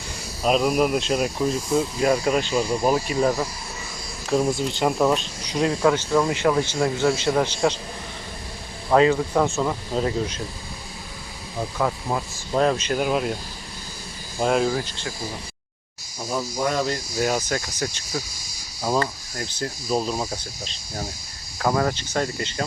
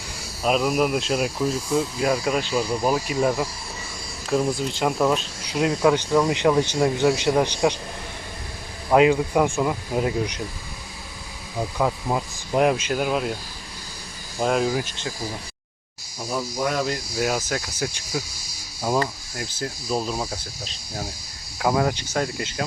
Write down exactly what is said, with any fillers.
Ardından da şöyle kuyruklu bir arkadaş vardı. Balıkgillerden. Kırmızı bir çanta var. Şurayı bir karıştıralım. İnşallah içinden güzel bir şeyler çıkar. Ayırdıktan sonra öyle görüşelim. Kart, mart, bayağı bir şeyler var ya. Bayağı ürün çıkacak buradan. Ama bayağı bir V H S kaset çıktı. Ama hepsi doldurma kasetler. Yani kamera çıksaydı keşke.